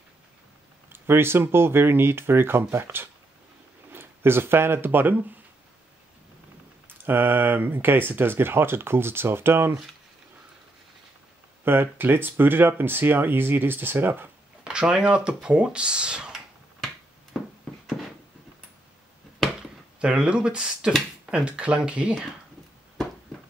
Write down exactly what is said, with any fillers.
Very simple, very neat, very compact. There's a fan at the bottom. Um, in case it does get hot, it cools itself down. But let's boot it up and see how easy it is to set up. Trying out the ports. They're a little bit stiff and clunky.